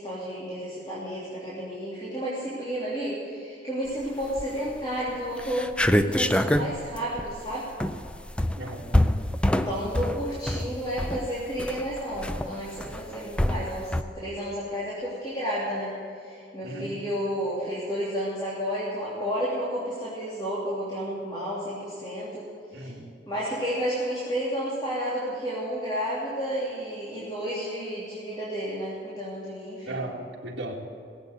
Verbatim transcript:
Questão de de exercitar mesmo, ir pra academia, enfim, tem uma disciplina ali, que eu me sinto um pouco sedentária, então eu tô Schritt cansando stärker. mais rápido, sabe. Então não tô curtindo, é fazer trilha mais não. Antes eu fazia muito mais, há uns três anos atrás é que eu fiquei grávida, né. Meu Uhum. filho fez dois anos agora, então agora que meu corpo estabilizou, que eu voltei ao normal cem por cento, Uhum. mas fiquei praticamente três anos parada, porque um grávida e e dois de de vida dele, né, cuidando e enfim. Aham, cuidando.